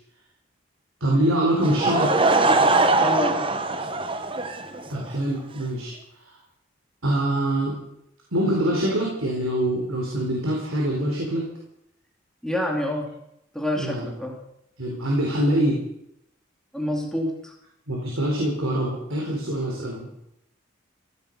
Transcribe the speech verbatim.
طب ليه علاقة بالشعر؟ طب حلو ماشي. آه ممكن تغير شكلك؟ يعني لو لو استخدمتها في حاجة تغير شكلك؟ يعني اه تغير شكلك يعني اه يعني عند الحلاقين مظبوط. ما بتشتغلش بالكهرباء. آخر سؤال هسأله،